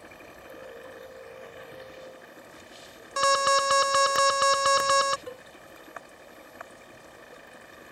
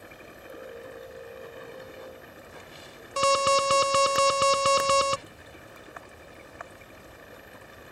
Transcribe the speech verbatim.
(no speech)